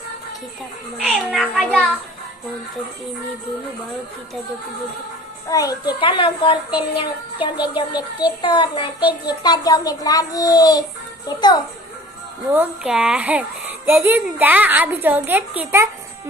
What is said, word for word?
kita kemana? Nonton ini dulu baru kita joget-joget. Woi, kita nonton yang joget-joget gitu, nanti kita joget lagi. Gitu? Bukan. Jadi ntar abis joget kita